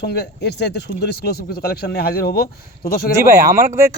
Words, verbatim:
সঙ্গে এর চাইতে সুন্দর এক্সক্লুসিভ কিছু কালেকশন নিয়ে হাজির হব। তো দর্শক জি ভাই আমাদের